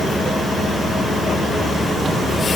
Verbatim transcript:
(no speech)